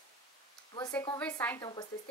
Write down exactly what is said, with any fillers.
você conversar então com as testemunhas,